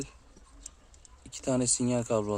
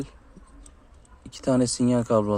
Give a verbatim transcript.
iki tane sinyal kablo